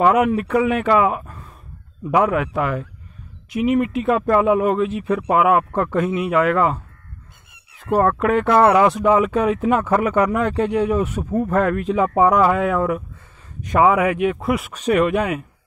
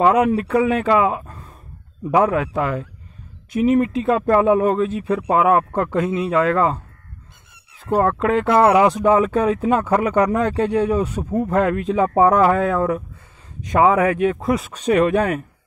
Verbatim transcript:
पारा निकलने का डर रहता है। चीनी मिट्टी का प्याला लोगे जी फिर पारा आपका कहीं नहीं जाएगा। इसको आकड़े का रस डालकर इतना खरल करना है कि ये जो सफूफ है, बिचला पारा है और शार है, ये खुश्क से हो जाएं।